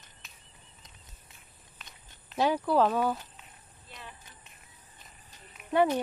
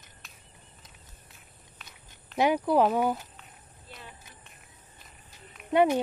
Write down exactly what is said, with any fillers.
那个过完吗？那你